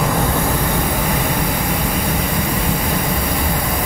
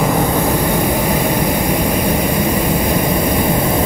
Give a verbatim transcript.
(no speech)